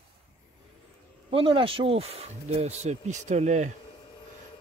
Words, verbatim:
Pendant la chauffe de ce pistolet